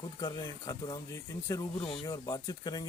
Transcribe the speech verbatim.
खुद कर रहे हैं खातूराम जी, इनसे रूबरू होंगे और बातचीत करेंगे।